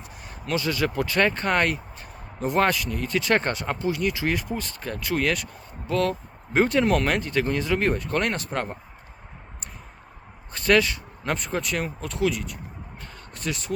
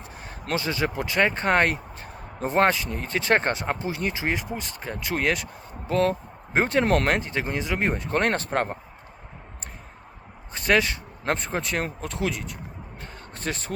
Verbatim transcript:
może, że poczekaj. No właśnie, i ty czekasz, a później czujesz pustkę. Czujesz, bo był ten moment i tego nie zrobiłeś. Kolejna sprawa. Chcesz na przykład się odchudzić. Chcesz